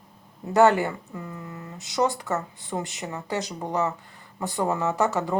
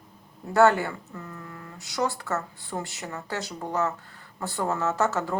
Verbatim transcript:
Далі, Шостка, Сумщина, теж була масована атака дронів.